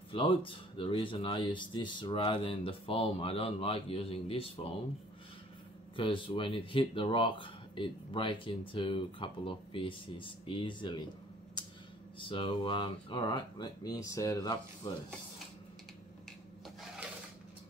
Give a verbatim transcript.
float. The reason I use this rather than the foam, I don't like using this foam because when it hit the rock it breaks into a couple of pieces easily. So um, alright, let me set it up first.